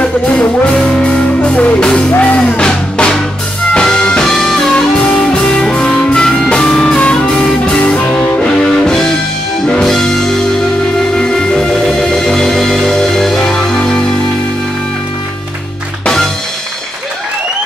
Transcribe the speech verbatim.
nothing in the world the way you say.